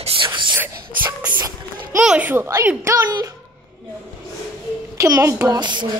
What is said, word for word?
Mama, are you done? No. Come on, boss.